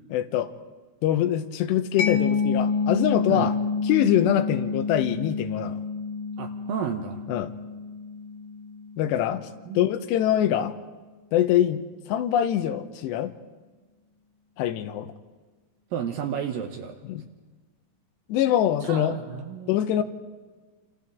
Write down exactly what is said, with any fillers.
えっと、動物、植物系対動物系が。味の素は きゅうじゅうななてんご 対 にてんご なの。あ、そうなんだ。うん。だから、動物系の絵がだいたいさんばい以上違う。ハイミーの方が。そうだね、さんばい以上違う。でも、その、動物系の